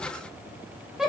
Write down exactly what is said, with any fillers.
(no speech)